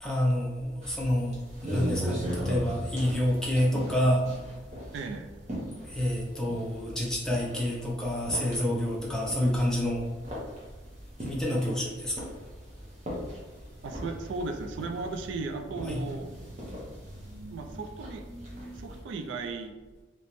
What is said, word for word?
あのその何ですかね、例えば医療系とか、ええ、えーと自治体系とか製造業とかそういう感じの意味での業種ですか？あ、それ、そうですね、それもあるし、あと、はい、まあ、ソフト以、ソフト以外